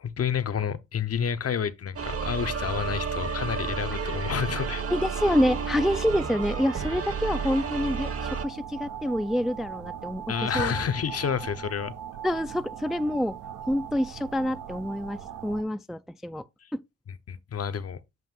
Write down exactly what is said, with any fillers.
本当になんかこのエンジニア界隈ってなんか合う人合わない人をかなり選ぶと思うので。ですよね。激しいですよね。いや、それだけは本当に職種違っても言えるだろうなって思って。一緒なんですね、それは。そ, それもう本当一緒だなって思います、思います私も。まあでも